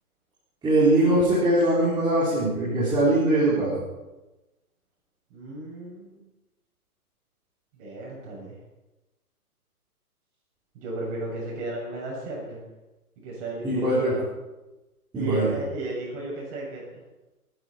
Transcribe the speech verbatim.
Que el hijo se quede a la misma edad siempre, que sea lindo y educado. Mm, Vértale. Yo prefiero que se quede a la misma edad siempre y que sea lindo y Igual educado. yo, Y igual el, yo. y el hijo, yo qué sé, que